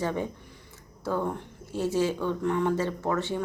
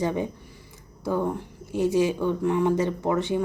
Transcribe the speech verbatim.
যাবে। তো এই যে আমাদের পড়োশি